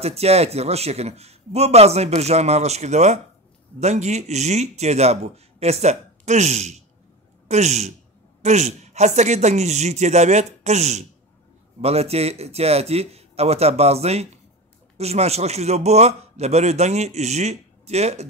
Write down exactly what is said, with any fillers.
تایەتی ڕەشێکن بۆ بازنەی برژامان ڕەش کردەوە دەنگی ژی تێدا بوو ئێستا قژ قژ قژ هەستەکەی دەنگی ژی تێدا بێت قژ بەڵێ تایەتی ئەوە تا بازنەی قژمان شڕە کردەوە بۆ لەبەروی دەنگی ژی